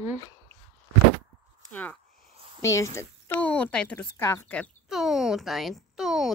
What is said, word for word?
Ja. Mielestäni tuutai truskavke, tuutai, tuutai.